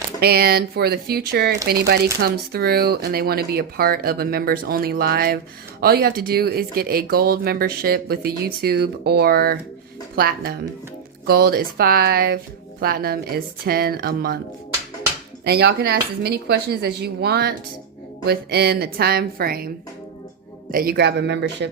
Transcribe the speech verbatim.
And for the future, if anybody comes through and they want to be a part of a members only live, all you have to do is get a gold membership with the YouTube or platinum. Gold is five, platinum is ten a month. And y'all can ask as many questions as you want within the time frame that you grab a membership.